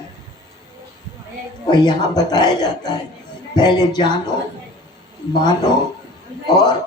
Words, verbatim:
और यहाँ बताया जाता है पहले जानो, मानो और